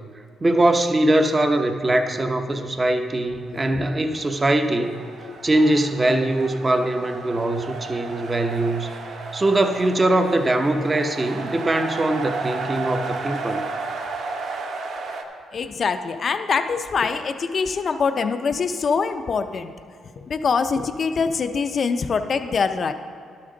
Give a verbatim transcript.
Because leaders are a reflection of a society, and if society changes values, parliament will also change values. So the future of the democracy depends on the thinking of the people. Exactly. And that is why education about democracy is so important because educated citizens protect their rights.